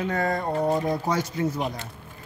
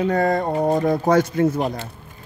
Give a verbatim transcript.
है और coil springs वाला है।